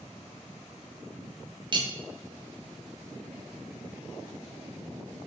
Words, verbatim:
(no speech)